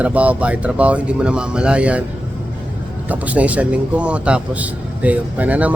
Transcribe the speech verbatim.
Trabaho, bahay, trabaho, hindi mo na mamalayan. Tapos na isang linggo mo, tapos day off ka na naman.